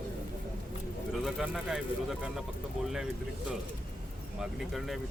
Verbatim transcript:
विरोधकांना काय विरोधकांना फक्त बोलण्या व्यतिरिक्त मागणी करण्या